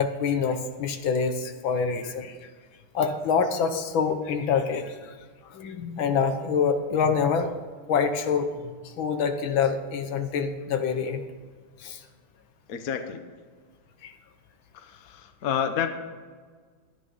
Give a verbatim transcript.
the queen of mysteries for a reason. Her plots are so intricate, and uh, you, are- you are never quite sure who the killer is until the very end. Exactly. Uh, that